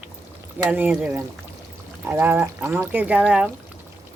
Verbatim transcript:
জানিয়ে দেবেন। আর আমাকে যারা